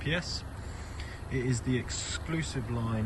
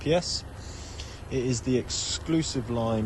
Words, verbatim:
P S. It is the exclusive line